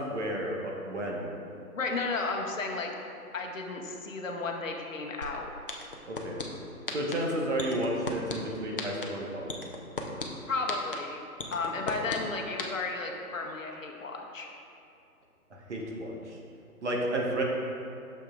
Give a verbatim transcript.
where, but when. Right, no, no, I'm just saying, like, I didn't see them when they came out. Okay. So chances are you watched it in between high school and college? Probably. Um, and by then, like, it was already, like, firmly a hate watch. A hate watch? Like, I've read...